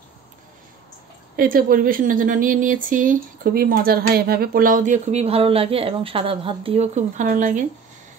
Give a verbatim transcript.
এই তো পরিবেশনের জন্য নিয়ে নিয়েছি। খুবই মজার হয় এভাবে, পোলাও দিয়ে খুবই ভালো লাগে এবং সাদা ভাত দিয়েও খুব ভালো লাগে।